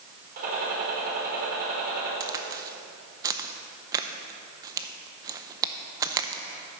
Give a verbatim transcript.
(no speech)